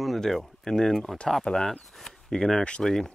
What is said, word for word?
I'm going to do. And then on top of that, you can actually